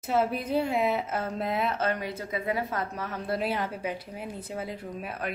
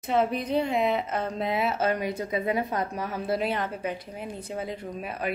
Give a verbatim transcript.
अच्छा अभी जो है आ, मैं और मेरी जो कज़न है फातिमा, हम दोनों यहाँ पे बैठे हुए हैं नीचे वाले रूम में और